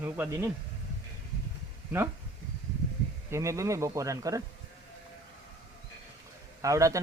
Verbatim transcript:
ઉપાધિ નહીં ન ધીમે ધીમે બપોરાન કરે આવડા